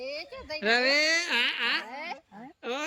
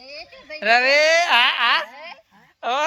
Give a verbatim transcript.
રવે આ આ